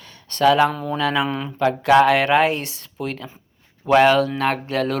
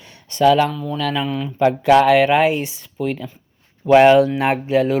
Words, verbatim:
Salang muna ng pagka-rice while naglaluluto